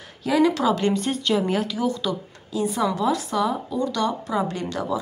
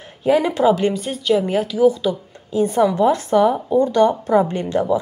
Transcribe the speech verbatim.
Yəni, problemsiz cəmiyyət yoxdur. İnsan varsa, orada problem də var.